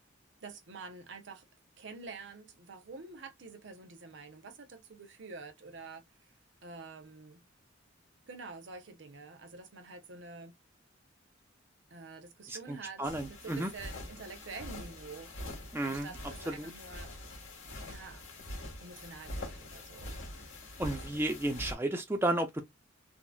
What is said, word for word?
dass man einfach kennenlernt, warum hat diese Person diese Meinung, was hat dazu geführt oder ähm, genau, solche Dinge. Also dass man halt so eine äh, Diskussion hat spannend. Mit so ein mhm. bisschen intellektuellem Niveau. Mhm, absolut. Nur, ja, emotional oder so. Und wie, wie entscheidest du dann, ob du